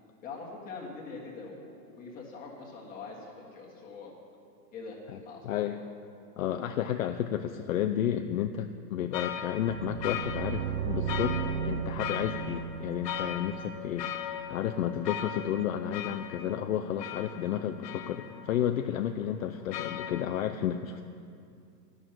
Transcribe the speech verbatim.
بيعرفوك يعني الدنيا كده، ويفسحوك مثلا لو عايز تاخد كده صور كده مع أصحابك. أيوة. اه احلى حاجه على فكره في السفريات دي ان انت بيبقى كانك معاك واحد عارف بالظبط انت حابب عايز ايه، يعني انت نفسك في ايه. عارف ما تفضلش مثلا تقول له انا عايز اعمل كذا، لا هو خلاص عارف دماغك بتفكر ايه، فيوديك الاماكن اللي انت ما شفتهاش قبل كده او عارف انك مش